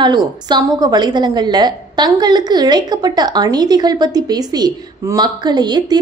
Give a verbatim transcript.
சமூக வலைதளங்கள்ல தங்களுக்கு இழைக்கப்பட்ட அநீதிகள் பத்தி பேசி மக்களையே